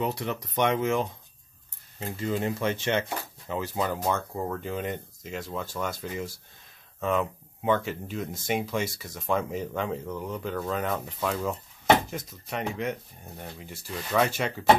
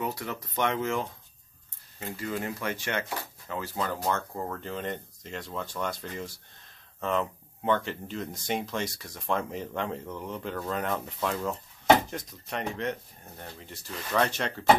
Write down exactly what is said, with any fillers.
Bolted up the flywheel. Going to do an in-play check. I always want to mark where we're doing it. So you guys watch the last videos. Uh, mark it and do it in the same place because the flywheel may, may a little bit of run out in the flywheel, just a tiny bit, and then we just do a dry check. We put